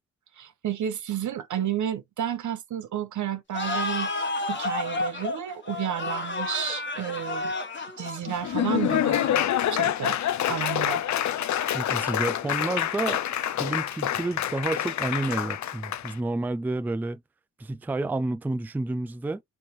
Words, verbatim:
Peki, sizin animeden kastınız o karakterlerin hikâyelerine uyarlanmış, ııı, diziler falan mı şeyde, anlamında? Japonlarda film kültürü daha çok animeyle. Biz normalde böyle bir hikâye anlatımı düşündüğümüzde